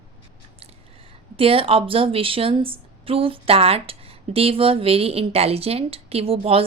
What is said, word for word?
Their observations proved that they were very intelligent, कि वो बहुत